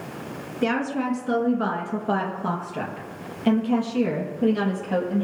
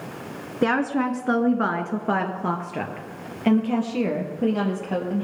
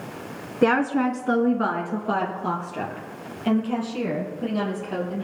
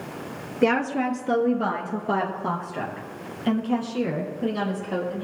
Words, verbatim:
The hours dragged slowly by till five o'clock struck, and the cashier, putting on his coat and